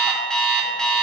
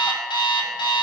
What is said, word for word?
(no speech)